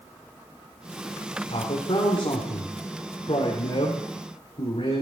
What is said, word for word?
Papa found something, cried Neb, who ran